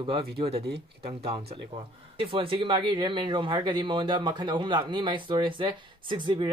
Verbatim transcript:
Ga video dadi kitang down chatle ko. Si phone sigi magi RAM and ROM har gadi monda makhan ahum lakni my storage se six G B